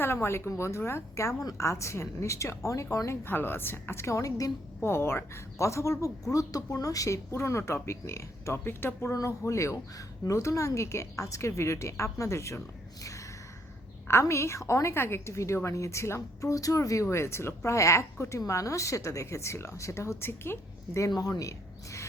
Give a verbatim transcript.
আসসালামু আলাইকুম বন্ধুরা, কেমন আছেন? নিশ্চয় অনেক অনেক ভালো আছেন। আজকে অনেক দিন পর কথা বলবো গুরুত্বপূর্ণ সেই পুরনো টপিক নিয়ে। টপিকটা পুরনো হলেও নতুন আঙ্গিকে আজকের ভিডিওটি আপনাদের জন্য। আমি অনেক আগে একটি ভিডিও বানিয়েছিলাম, প্রচুর ভিউ হয়েছিল, প্রায় এক কোটি মানুষ সেটা দেখেছিল। সেটা হচ্ছে কি, দেনমোহর নিয়ে।